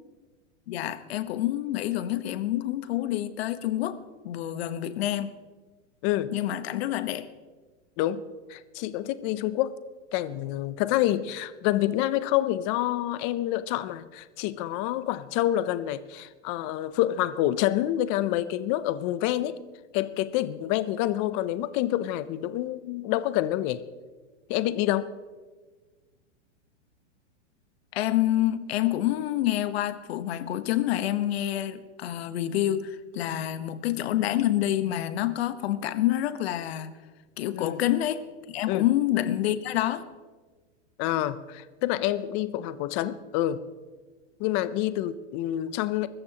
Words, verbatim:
Dạ, em cũng nghĩ gần nhất thì em muốn hứng thú đi tới Trung Quốc, vừa gần Việt Nam, Ừ, nhưng mà cảnh rất là đẹp. đúng. Chị cũng thích đi Trung Quốc. Cảnh ờ, thật ra thì gần Việt Nam hay không thì do em lựa chọn mà. Chỉ có Quảng Châu là gần này, ờ, Phượng Hoàng Cổ Trấn với cả mấy cái nước ở vùng ven ấy. Cái cái tỉnh vùng ven thì gần thôi, còn đến Bắc Kinh Thượng Hải thì cũng đâu có gần đâu nhỉ. Thì em định đi đâu? Em em cũng nghe qua Phượng Hoàng Cổ Trấn, rồi em nghe ờ, review là một cái chỗ đáng lên đi, mà nó có phong cảnh nó rất là kiểu cổ Ừ. kính ấy, thì em Ừ. cũng định đi tới đó. À, tức là em cũng đi Phượng Hoàng Cổ Trấn. Ừ. Nhưng mà đi từ ừm, trong